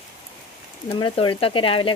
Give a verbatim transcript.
നമ്മുടെ തൊഴുത്തൊക്കെ രാവിലെ